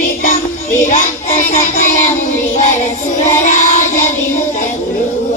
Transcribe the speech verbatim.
विरक्त सकल मुनिवर सुरराज विनुत गुरु